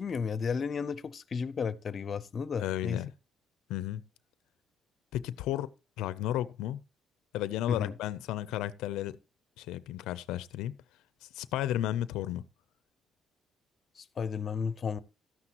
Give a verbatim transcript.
Bilmiyorum ya, diğerlerinin yanında çok sıkıcı bir karakter gibi aslında da. Neyse. Öyle. Hı hı. Peki Thor Ragnarok mu? Ya da genel Hı olarak hı. ben sana karakterleri şey yapayım, karşılaştırayım. Spider-Man mi Thor mu? Spider-Man mi Tom?